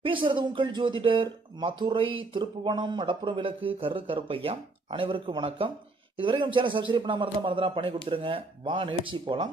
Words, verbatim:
பேசுறது உங்கள் ஜோதிடர் மதுரை திருப்புவனம் அடப்புறம் விளக்கு கரு கருப்பையா. அனைவருக்கும் வணக்கம். இதுவரைக்கும் சேனல் சப்ஸ்கிரைப் பண்ணாம இருந்தா மறந்துடா பண்ணி கொடுத்துருங்க. வா நிகழ்ச்சி போலாம்.